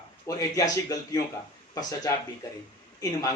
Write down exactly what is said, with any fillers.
और ऐतिहासिक गलतियों का पश्चाताप भी करें। इन मांग